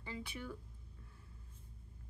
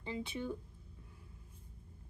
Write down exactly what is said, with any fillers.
into